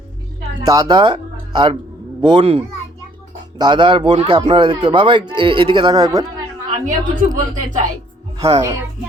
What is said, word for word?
দাদা আর বোন, দাদা আর বোনকে আপনারা দেখতে, বাবা এদিকে তাকাও একবার। আমিও কিছু বলতে চাই। হ্যাঁ,